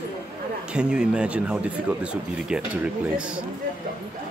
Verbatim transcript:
Can you imagine how difficult this would be to get to replace?